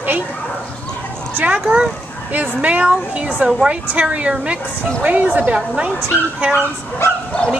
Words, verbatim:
Eight. Jagger is male. He's a white terrier mix. He weighs about nineteen pounds. And he